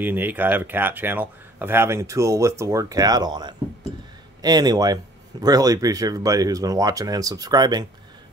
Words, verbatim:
unique. I have a cat channel of having a tool with the word cat on it. Anyway, really appreciate everybody who's been watching and subscribing.